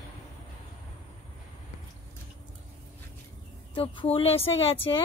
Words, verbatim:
তো ফুল এসে গেছে।